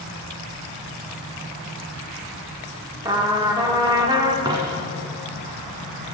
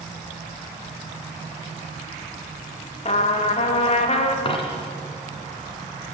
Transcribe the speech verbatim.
(no speech)